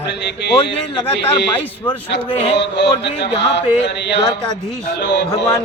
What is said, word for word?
और ये लगातार बाईस वर्ष हो गए हैं और ये यहाँ पे द्वारकाधीश भगवान